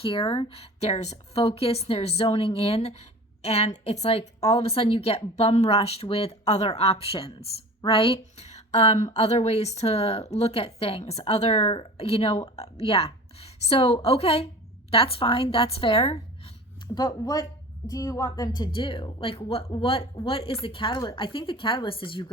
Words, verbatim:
here, there's focus, there's zoning in, and it's like all of a sudden you get bum rushed with other options, right? Um, other ways to look at things, other, you know, yeah. So, okay, that's fine, that's fair. But what do you want them to do? Like, what, what, what is the catalyst? I think the catalyst is you go